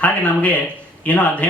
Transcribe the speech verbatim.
ಹಾಗೆ ನಮಗೆ ಏನೋ ಅಧ್ಯಯನ